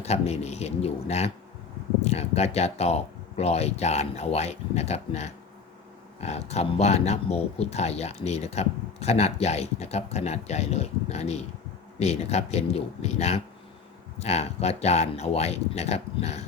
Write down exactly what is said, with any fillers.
ครับนี่นี่เห็นอยู่นะก็จะตอกรอยจานเอาไว้นะครับนะคำว่านะโมพุทธายะนี่นะครับขนาดใหญ่นะครับขนาดใหญ่เลยนะนี่นี่นะครับเห็นอยู่นี่นะอ่าก็จานเอาไว้นะครับนะ